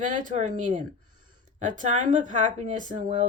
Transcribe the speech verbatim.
Divinatory meaning. A time of happiness and well